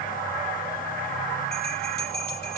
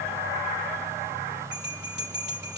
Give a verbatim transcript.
(no speech)